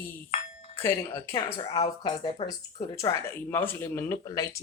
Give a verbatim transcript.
be cutting a counselor off because that person could have tried to emotionally manipulate you